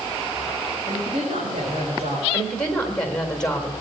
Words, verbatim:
And if you did not get another job, and if you did not get another job,